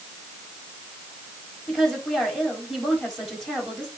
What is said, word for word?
Because if we are ill, he won't have such a terrible discipline.